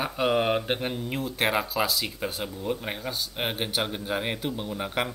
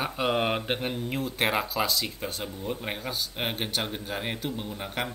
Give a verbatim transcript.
uh, dengan New Tera Classic tersebut mereka kan uh, gencar-gencarnya itu menggunakan